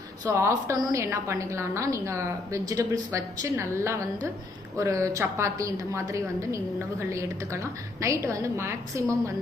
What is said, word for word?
So afternoon என்ன பண்ணிக்கலாம்னா நீங்கள் வெஜிடபிள்ஸ் வச்சு நல்லா வந்து ஒரு சப்பாத்தி இந்த மாதிரி வந்து நீங்கள் உணவுகளில் எடுத்துக்கலாம். நைட்டு வந்து மேக்ஸிமம் வந்து